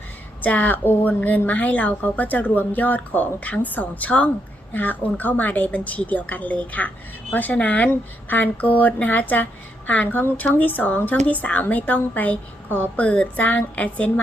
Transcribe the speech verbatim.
จะโอนเงินมาให้เราเขาก็จะรวมยอดของทั้งสองช่องนะคะโอนเข้ามาในบัญชีเดียวกันเลยค่ะเพราะฉะนั้นผ่านโกดนะคะจะผ่านช่องที่สองช่องที่สามไม่ต้องไปขอเปิดสร้าง แอดเซนส์